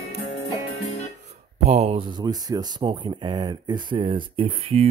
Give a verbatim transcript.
Pause as we see a smoking ad. It says, if you